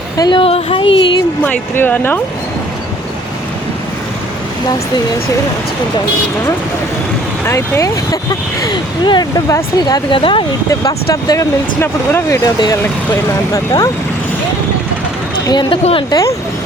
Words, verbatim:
Hello hi मैत्रीवाना bus దిగేసి నడుచుకుంటూ వస్తున్నా. అయితే అంటే బస్సులు కాదు కదా, ఇటు బస్ స్టాప్ దగ్గర నిలిచినప్పుడు కూడా వీడియో తీయలేకపోయినా అన్నమాట. ఎందుకు అంటే